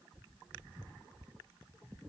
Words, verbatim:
(no speech)